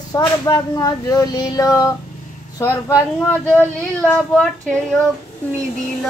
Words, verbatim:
সর্বাঙ্গ জ্বলিল, সর্বাঙ্গ জ্বলিল বটে অগ্নি দিল।